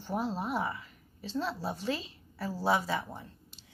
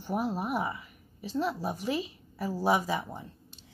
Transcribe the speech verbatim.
Voila. Isn't that lovely? I love that one.